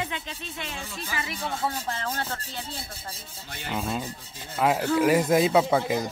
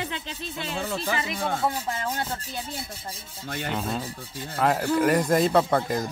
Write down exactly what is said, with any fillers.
Que sí se, sí está rico como para una tortilla bien tostadita. No, ya hay tortilla. Ah, léese ahí, papá, que